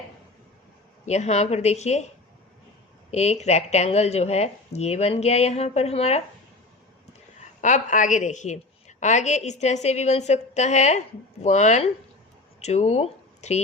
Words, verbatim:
यहाँ पर देखिए एक रेक्टेंगल जो है ये बन गया यहाँ पर हमारा। अब आगे देखिए, आगे इस तरह से भी बन सकता है, वन टू थ्री